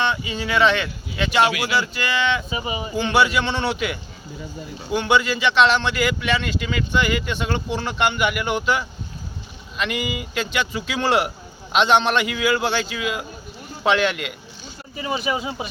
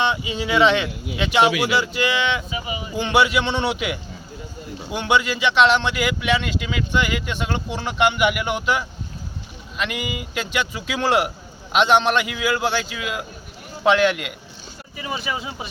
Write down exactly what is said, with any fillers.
Engineer आहेत. याच्या अगोदरचे कुंभरजे म्हणून होते. कुंभरजेंच्या काळामध्ये हे प्लॅन एस्टिमेटचं हे ते सगळं पूर्ण काम झालेलं होतं आणि त्यांच्या चुकीमुळं आज आम्हाला ही वेळ बघायची पाळी आली आहे. तीन वर्षापासून